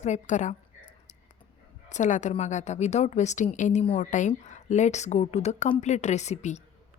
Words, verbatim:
Subscribe करा. चला तर मग आता without wasting any more time let's go to the complete recipe.